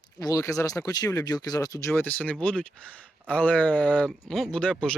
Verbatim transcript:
Вулики зараз на кочівлі, бджілки зараз тут живитися не будуть, але ну, буде пожити.